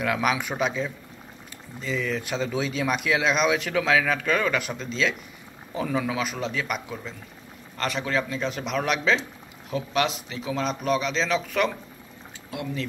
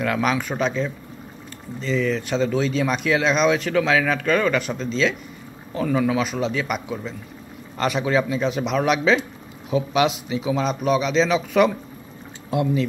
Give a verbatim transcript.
মাংসটাকে এর সাথে দই দিয়ে মাখিয়ে রাখা হয়েছিল ম্যারিনেট করে, ওটার সাথে দিয়ে অন্য অন্য মশলা দিয়ে পাক করবেন। আশা করি আপনার কাছে ভালো লাগবে। Hoppas ni kommer att laga den också om ni